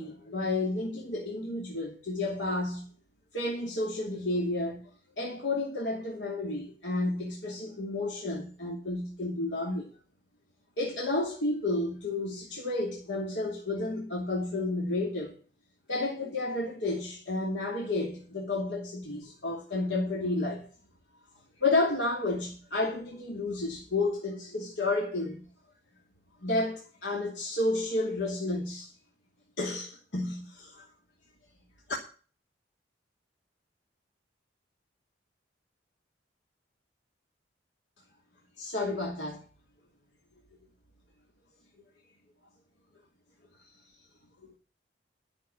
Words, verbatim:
by linking the individual to their past, framing social behavior, encoding collective memory, and expressing emotion and political belonging. It allows people to situate themselves within a cultural narrative, connect with their heritage, and navigate the complexities of contemporary life. Without language, identity loses both its historical depth and its social resonance. Sorry about that.